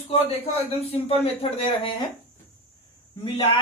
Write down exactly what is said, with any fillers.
इसको देखो एकदम सिंपल मेथड दे रहे हैं, मिला